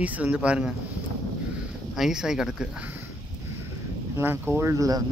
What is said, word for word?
Ice வந்து பாருங்கள், ice ஆகி கிடக்கு. எல்லாம் கோல்டில்